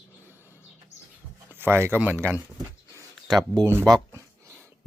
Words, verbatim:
ไฟก็เหมือนกันกับบูนบล็อก